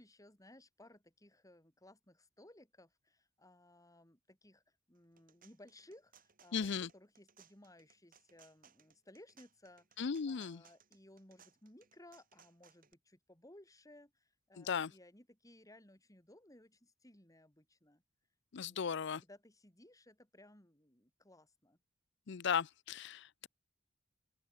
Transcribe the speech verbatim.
Еще, знаешь, пара таких, э, классных столиков, ам, таких, м, небольших, а, на Мгм. которых есть поднимающаяся, м, столешница, М. а, и он может быть микро, а может быть чуть побольше. Э, Да. и они такие реально очень удобные и очень стильные обычно. И Здорово. когда ты сидишь, это прям, м, классно. Да.